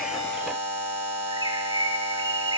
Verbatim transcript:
(no speech)